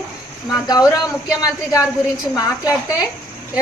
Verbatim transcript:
మా గౌరవ ముఖ్యమంత్రి గారి గురించి మాట్లాడితే